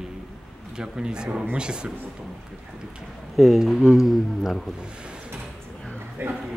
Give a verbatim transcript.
逆にそれを無視することも結構できる。えー、うん、なるほど。